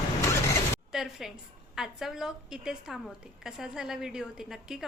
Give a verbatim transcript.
तर फ्रेंड्स, आजचा व्लॉग इथेच थांबवते. कसा झाला व्हिडिओ ते नक्की